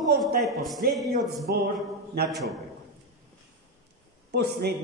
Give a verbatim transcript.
Бог taj последниот збор на човек. Последниот